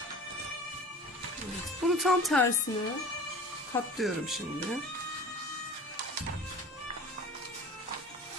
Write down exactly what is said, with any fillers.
Evet, bunu tam tersine katlıyorum şimdi.